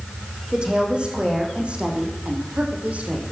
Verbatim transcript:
The tail was square and stubby and perfectly straight.